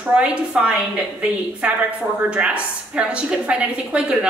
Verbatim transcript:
tried to find the fabric for her dress. Apparently she couldn't find anything quite good enough.